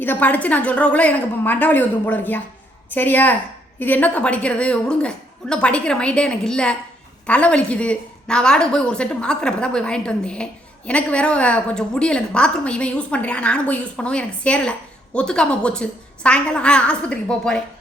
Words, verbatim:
இதை படித்து நான் சொல்கிறவங்கள எனக்கு இப்போ மண்டவலி வந்துடும் போல இருக்கியா? சரியா? இது என்னத்தை படிக்கிறது? விடுங்க, இன்னும் படிக்கிற மைண்டே எனக்கு இல்லை. தலை வலிக்குது. நான் வாடகை போய் ஒரு செட்டு மாத்திரை அப்போ தான் போய் வாங்கிட்டு வந்தேன். எனக்கு வேற கொஞ்சம் முடியலை. இந்த பாத்ரூமை இவன் யூஸ் பண்ணுறேன், நானும் போய் யூஸ் பண்ணவும் எனக்கு சேரலை, ஒத்துக்காமல் போச்சு. சாயங்காலம் ஆஸ்பத்திரிக்கு போக போகிறேன்.